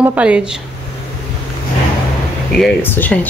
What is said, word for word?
uma parede. E é isso, gente.